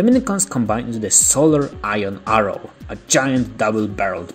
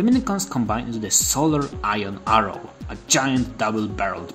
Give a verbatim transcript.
The minicons combine into the Solar Ion Arrow, a giant double-barreled